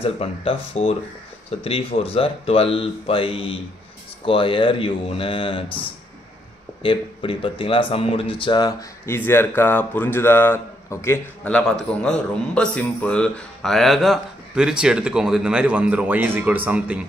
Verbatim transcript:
cancel பண்ணிட்டா four. So three fours are twelve pi square units. எப்படி பாத்தீங்களா some முடிஞ்சுச்சா ஈஸியா இருக்கா புரிஞ்சுதா ஓகே நல்லா பாத்துக்கோங்க ரொம்ப சிம்பிள் அழகா பிரிச்சு எடுத்துக்கோங்க இந்த மாதிரி வந்துரும் y is equal to something